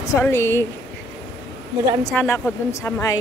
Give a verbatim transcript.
Sorry. Nagaan sana ako dun sa may